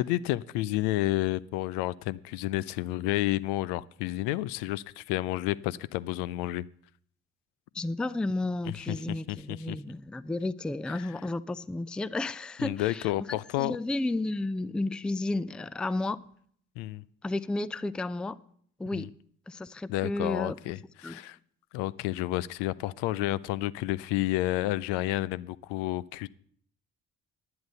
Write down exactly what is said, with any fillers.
Dis, t'aimes cuisiner, euh, bon, genre, t'aimes cuisiner, c'est vraiment genre cuisiner ou c'est juste que tu fais à manger parce que t'as besoin de manger? J'aime pas vraiment cuisiner, cuisiner, la vérité, hein, on va on va pas se mentir. En D'accord, fait, si pourtant, j'avais une, une cuisine euh, à moi, hmm, avec mes trucs à moi, hmm, oui, ça serait plus d'accord, euh, ok. confortable. Ok, je vois ce que tu veux dire. Pourtant, j'ai entendu que les filles euh, algériennes elles aiment beaucoup cuisiner.